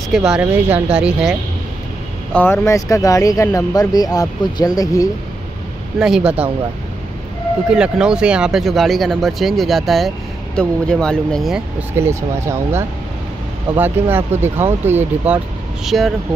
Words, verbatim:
इसके बारे में जानकारी है और मैं इसका गाड़ी का नंबर भी आपको जल्द ही नहीं बताऊंगा, क्योंकि लखनऊ से यहाँ पे जो गाड़ी का नंबर चेंज हो जाता है तो वो मुझे मालूम नहीं है, उसके लिए क्षमा चाहूँगा। और बाकी मैं आपको दिखाऊं तो ये डिपार्चर